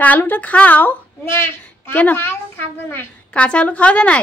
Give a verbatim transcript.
তা আলুটা খাও না, কেন কাঁচা আলু খাবো না? কাঁচা আলু খাওয়া যায় না?